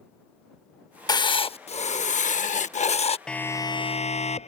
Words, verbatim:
(no speech)